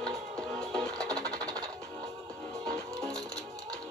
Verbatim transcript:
(no speech)